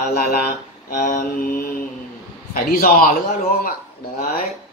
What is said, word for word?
là là uh, phải đi dò nữa, đúng không ạ? Đấy.